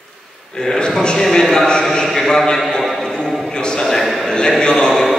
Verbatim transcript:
Rozpoczniemy nasze śpiewanie od dwóch piosenek legionowych.